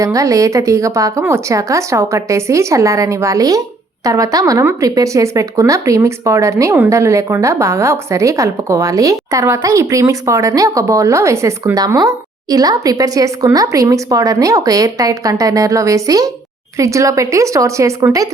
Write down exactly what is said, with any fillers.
విధంగా లేత తీగ పాకం వచ్చాక స్టవ్ కట్టేసి చల్లారనివ్వాలి. తర్వాత మనం ప్రిపేర్ చేసి పెట్టుకున్న ప్రీమిక్స్ పౌడర్ని ఉండలు లేకుండా బాగా ఒకసారి కలుపుకోవాలి. తర్వాత ఈ ప్రీమిక్స్ పౌడర్ని ఒక బౌల్లో వేసేసుకుందాము. ఇలా ప్రిపేర్ చేసుకున్న ప్రీమిక్స్ పౌడర్ని ఒక ఎయిర్ టైట్ కంటైనర్లో వేసి ఫ్రిడ్జ్లో పెట్టి స్టోర్ చేసుకుంటే